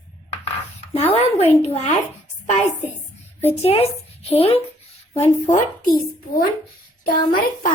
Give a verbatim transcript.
Now I am going to add spices, which is hing, one fourth teaspoon, turmeric powder.